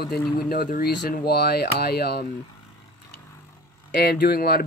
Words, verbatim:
then you would know the reason why I um am doing a lot of